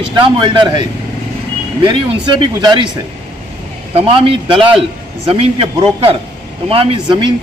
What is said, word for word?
stamp welder है, मेरी उनसे भी गुजारिश है, तमामी दलाल, जमीन के ब्रोकर, तमामी जमीन